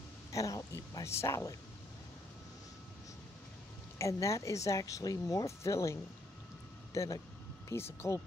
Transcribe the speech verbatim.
and I'll eat my salad. And that is actually more filling than a piece of cold